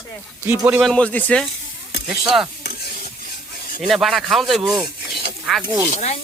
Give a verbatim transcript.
কি পরিমাণ মোজ দিছে দেখছ এনে বাড়া খাওয়া যাইব আগুন